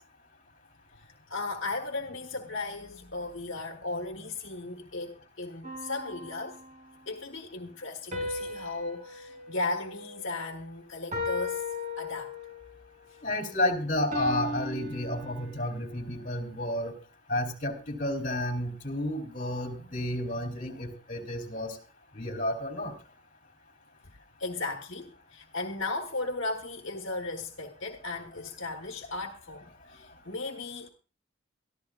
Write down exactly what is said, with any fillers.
Uh, I wouldn't be surprised. Uh, we are already seeing it in some areas. It will be interesting to see how galleries and collectors adapt. And it's like the uh, early day of, of photography. People were as skeptical then too, but they wondering if it is was real art or not. Exactly. And now photography is a respected and established art form. Maybe